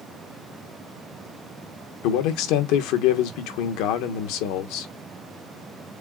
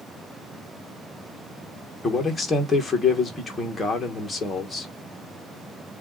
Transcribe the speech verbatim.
To what extent they forgive is between God and themselves.